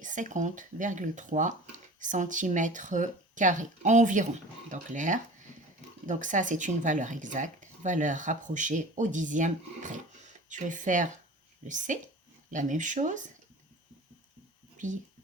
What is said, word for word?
cinquante virgule trois centimètres carrés environ. Donc l'air, donc ça c'est une valeur exacte, valeur rapprochée au dixième près. Je vais faire le C, la même chose, puis